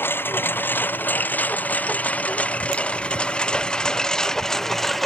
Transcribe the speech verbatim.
(no speech)